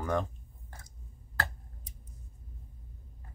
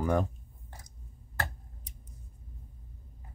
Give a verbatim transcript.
though.